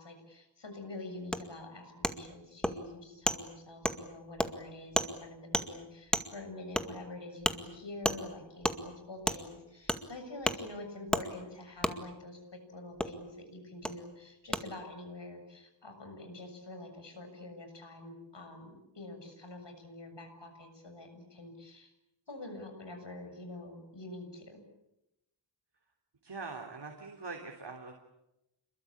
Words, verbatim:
like, something really unique about affirmations too. You can just tell yourself, you know, whatever it is in front of the mirror for a minute, whatever it is you need to hear, or like, you know, multiple things. So I feel like, you know, it's important to have like those quick little things that you can do just about anywhere, um, and just for like a short period of time, um, you know, just kind of like in your back pocket so that you can pull them out whenever, you know, you need to. Yeah, and I think like if uh